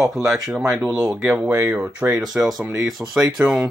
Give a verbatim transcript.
collection. I might do a little giveaway or trade or sell some of these. So stay tuned.